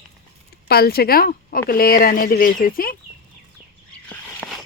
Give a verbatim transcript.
పల్చగా ఒక లేయర్ అనేది వేసేసి